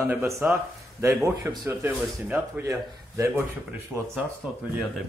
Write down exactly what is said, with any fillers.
на небесах, дай Бог, щоб святилось ім'я Твоє, дай Бог, щоб прийшло царство Твоє, дай